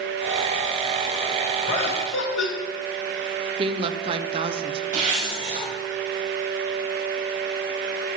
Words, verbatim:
Green left five thousand.